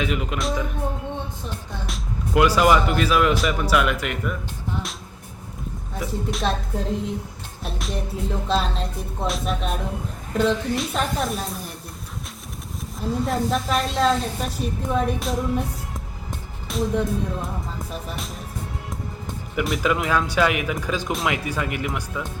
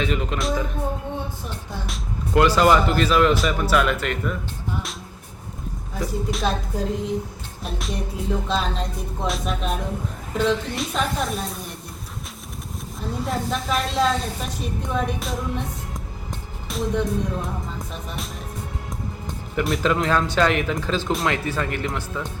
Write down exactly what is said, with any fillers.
लोक नंतर कोळसा वाहतुकीचा व्यवसाय पण चालायचा इथं. अशी ती कातकरी हलक्यातली लोक आणायची कोळसा काढून ट्रकनी सातारला न्यायची आणि धंदा काढला. ह्याचा शेतीवाडी करूनच उदरनिर्वाह माणसाचा असायचा. तर मित्रांनो ह्या आमच्या आहेत आणि खरंच खूप माहिती सांगितली मस्त.